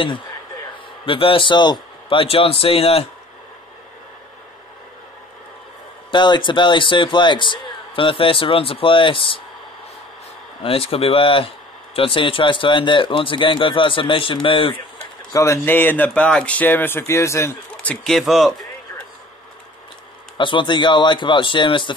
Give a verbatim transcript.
Reversal by John Cena. Belly to belly suplex from the face that runs the place. And this could be where John Cena tries to end it. Once again going for that submission move. Got a knee in the back. Sheamus refusing to give up. That's one thing you gotta like about Sheamus. The